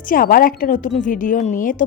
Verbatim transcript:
আবার একটা নতুন ভিডিও নিয়ে। তো